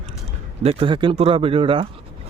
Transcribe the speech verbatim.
দেখতে থাকেন পুরো ভিডিওটা।